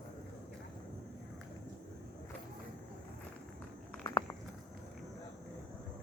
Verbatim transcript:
(no speech)